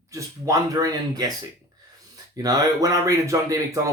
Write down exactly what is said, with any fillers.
just wondering and guessing. You know, when I read a John D. McDonald